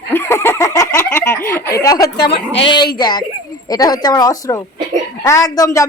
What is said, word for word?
এটা হচ্ছে আমার, এই দেখ, এটা হচ্ছে আমার অস্ত্র, একদম